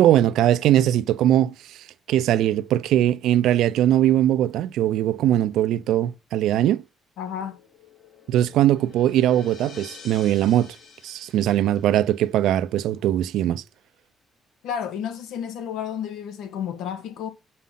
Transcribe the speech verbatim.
O bueno, cada vez que necesito como que salir, porque en realidad yo no vivo en Bogotá, yo vivo como en un pueblito aledaño. Ajá. Entonces cuando ocupo ir a Bogotá, pues me voy en la moto, que es- me sale más barato que pagar pues autobús y demás. Claro, y no sé si en ese lugar donde vives hay como tráfico.